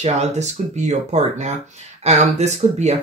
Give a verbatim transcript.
Child, this could be your partner. Um, this could be a